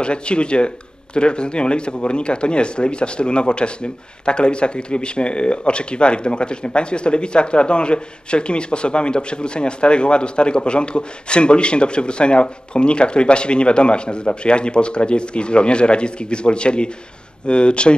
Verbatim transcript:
że ci ludzie, którzy reprezentują lewicę w wybornikach, to nie jest lewica w stylu nowoczesnym, taka lewica, której byśmy oczekiwali w demokratycznym państwie. Jest to lewica, która dąży wszelkimi sposobami do przywrócenia starego ładu, starego porządku, symbolicznie do przywrócenia pomnika, który właściwie nie wiadomo jak się nazywa, przyjaźnie polsko-radzieckiej, żołnierzy radzieckich, wyzwolicieli. Część